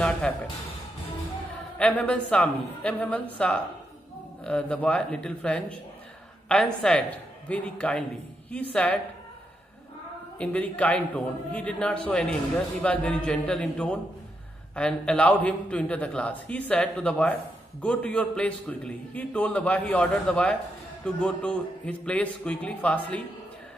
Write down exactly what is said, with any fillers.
not happen. M. Hamel saw me. M. Hamel saw uh, the boy, little French, and said very kindly. He said in very kind tone. He did not show any anger. He was very gentle in tone and allowed him to enter the class. He said to the boy, "Go to your place quickly." He told the boy, he ordered the boy to go to his place quickly, fastly.